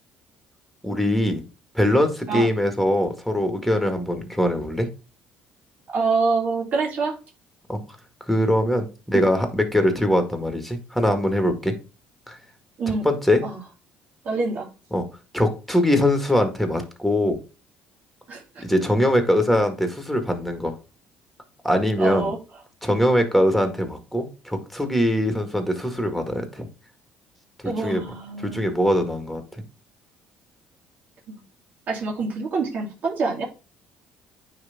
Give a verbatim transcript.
우리 밸런스 어, 게임에서 서로 의견을 한번 교환해 볼래? 어, 그래, 좋아. 어, 그러면 응, 내가 하- 몇 개를 들고 왔단 말이지. 하나 한번 해볼게. 첫 응. 번째, 어, 떨린다. 어, 격투기 선수한테 맞고 이제 정형외과 의사한테 수술을 받는 거. 아니면 어, 정형외과 의사한테 맞고 격투기 선수한테 수술을 받아야 돼. 둘 중에 뭐, 와. 둘 중에 뭐가 더 나은 것 같아? 아, 잠깐만, 그럼 무조건 그냥 첫 번째 아니야?